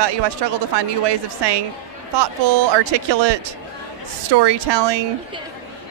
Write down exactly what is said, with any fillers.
Uh, you know, I struggle to find new ways of saying thoughtful, articulate storytelling.